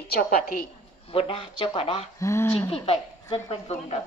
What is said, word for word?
cho quả thị, một đa cho quả đa. À. Chính vì vậy dân quanh vùng đã